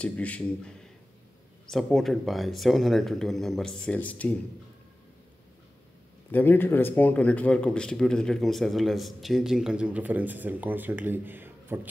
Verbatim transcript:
distribution supported by seven hundred twenty-one member sales team. The ability to respond to a network of distributors and trade commissions as well as changing consumer preferences and constantly